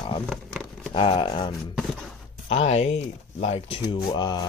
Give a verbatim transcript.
Uh, um, I like to uh,